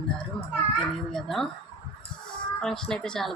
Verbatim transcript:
ఉన్నారు, తెలియదు కదా. ఫంక్షన్ అయితే చాలా